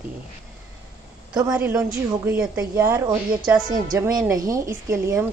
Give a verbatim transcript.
तो हमारी लौंजी हो गई है तैयार और ये चाशनी जमे नहीं, इसके लिए हम